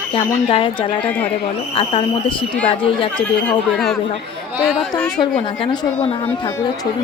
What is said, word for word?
কেমন গায়ের জ্বালাটা ধরে বলো। আর তার মধ্যে সিটি বাজিয়েই যাচ্ছে, বের হও বের হও বের হও। তো এবার তো আমি সরবো না, কেন সরবো না, আমি ঠাকুরের ছবি